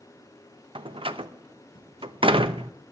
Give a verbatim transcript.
(no speech)